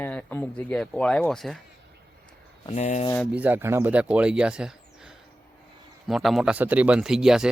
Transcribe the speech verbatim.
અમુક જગ્યાએ કોળ આવ્યો છે અને બીજા ઘણા બધા કોળી ગયા છે, મોટા મોટા છત્રી બંધ થઈ ગયા છે